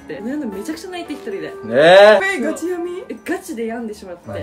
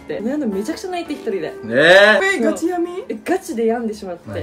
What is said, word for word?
ってね、めちゃくちゃ泣いて一人でねえガチ病みガチで病んでしまって、